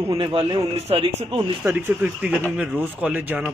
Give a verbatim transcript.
होने वाले हैं उन्नीस तारीख से, तो उन्नीस तारीख से तो इतनी गर्मी में रोज कॉलेज जाना